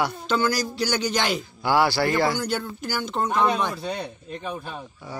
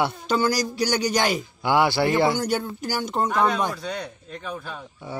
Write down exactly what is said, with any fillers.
तो मैंने के लगे जाए। हाँ सही है, जरूरत नहीं कौन काम है।